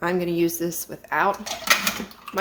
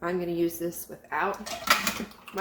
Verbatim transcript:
I'm going to use this without my